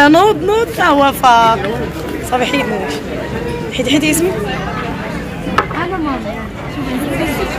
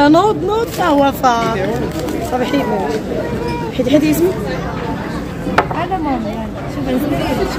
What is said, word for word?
نوض نوض حتى هو فا صافي حيدناش. حيد حيد اسمي. انا ماما شوفي